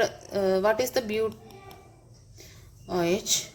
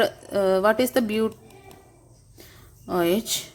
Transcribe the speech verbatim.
uh, what is the beauty? Oh, H